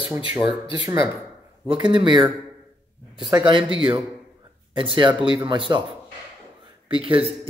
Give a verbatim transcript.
one short. Just remember, look in the mirror, just like I am to you, and say, I believe in myself. Because